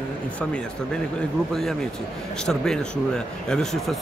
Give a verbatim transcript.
In famiglia, star bene nel gruppo degli amici, star bene sul, avere soddisfazione.